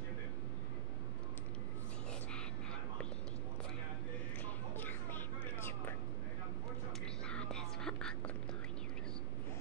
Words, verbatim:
Charlie, Chip. La, das war aklımda oynuyoruz.